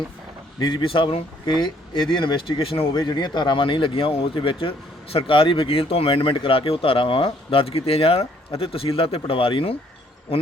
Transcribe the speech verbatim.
DGP ਸਾਹਿਬ ਨੂੰ ਕਿ ਇਹਦੀ ਇਨਵੈਸਟੀਗੇਸ਼ਨ ਹੋਵੇ, ਜਿਹੜੀਆਂ ਧਾਰਾਵਾਂ ਨਹੀਂ ਲੱਗੀਆਂ ਉਹਦੇ ਵਿੱਚ ਸਰਕਾਰੀ ਵਕੀਲ ਤੋਂ ਅਮੈਂਡਮੈਂਟ ਕਰਾ ਕੇ ਉਹ ਧਾਰਾਵਾਂ ਦਰਜ ਕੀਤੀਆਂ ਜਾਣ ਅਤੇ ਤਹਿਸੀਲਦਾਰ ਤੇ ਪਟਵਾਰੀ ਨੂੰ